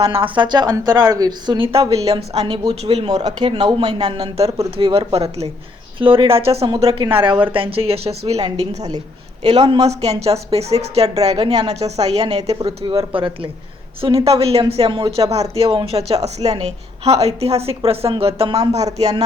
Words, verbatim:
नासाच्या अंतराळवीर Sunita Williams आणि Butch Wilmore अखेर नऊ महिन्यांनंतर पृथ्वीवर परतले. फ्लोरिडाच्या समुद्रकिनाऱ्यावर त्यांचे यशस्वी लँडिंग झाले. एलॉन मस्क यांच्या स्पेसएक्सच्या ड्रॅगन यानाच्या साहाय्याने ते पृथ्वीवर परतले. सुनीता विल्यम्स या मूळच्या भारतीय वंशाच्या असल्याने हा ऐतिहासिक प्रसंग तमाम भारतीयांना